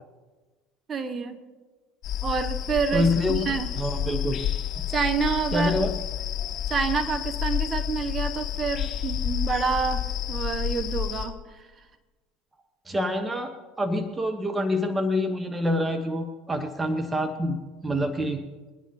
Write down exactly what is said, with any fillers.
सही है। और फिर तो इसलिए वो, इसमें हाँ बिल्कुल। चाइना क्या अगर, करेगा? चाइना पाकिस्तान के साथ मिल गया तो फिर बड़ा अ, युद्ध होगा। चाइना, अभी तो जो कंडीशन बन रही है मुझे नहीं लग रहा है कि वो पाकिस्तान के साथ, मतलब कि